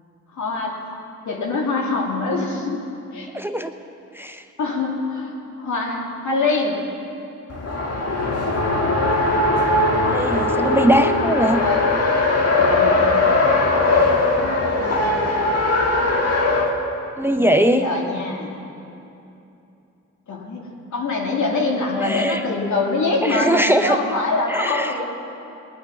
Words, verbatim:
Hoa, chị tính nói hoa hồng nữa. hoa hoa ly. Ly sao nó bi đát quá vậy? Ly dị. Trời nha. Trời ơi, con này nãy giờ nó im lặng rồi để nó tìm từ nó nhét mà không phải là